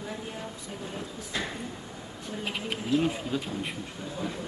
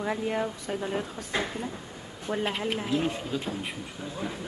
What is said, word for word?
غاليه وصيدليات خاصه كده، ولا هل دي مشكلتها؟ مش مشكلتها.